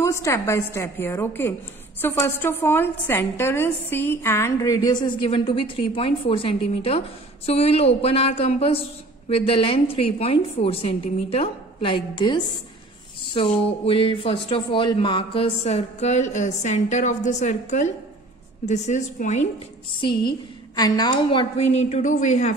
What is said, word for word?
So step by step here. Okay. So first of all, center is C and radius is given to be three point four centimeter. So we will open our compass with the length three point four centimeter like this. So we'll first of all mark a circle, uh, center of the circle. This is point C. And now what we need to do, we have